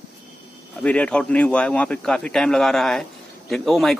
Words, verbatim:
अभी red hot नहीं हुआ है, वहाँ पे काफी टाइम लगा रहा है। देख, ओ माय गॉड।